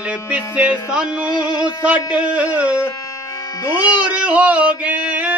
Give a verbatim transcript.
पिछे सानू छड़ दूर हो गए।